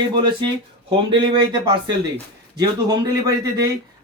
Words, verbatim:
বলেছি হোম ডেলিভারিতে পার্সেল দেই, যেহেতু হোম ডেলিভারিতে দেই